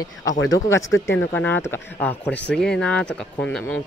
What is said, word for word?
あ、これどこが作ってんのかなとか、あ、これすげえなとか、こんなもの